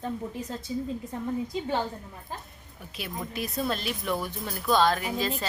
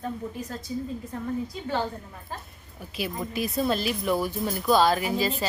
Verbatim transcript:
మొత్తం బుటీస్ వచ్చింది. దీనికి సంబంధించి బ్లౌజ్ అన్నమాట. ఓకే, బుటీస్ మళ్ళీ బ్లౌజ్ మనకు ఆర్గంజా